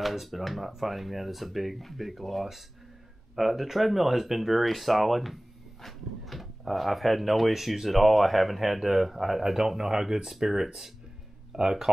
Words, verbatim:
but I'm not finding that as a big, big loss. Uh, the treadmill has been very solid. Uh, I've had no issues at all. I haven't had to, I, I don't know how good Spirits uh,